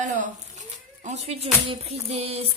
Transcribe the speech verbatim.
Alors, ensuite je lui ai pris des